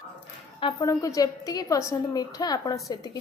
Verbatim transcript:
आपन को जेतिकी पसंद मीठा आपण सेतिकी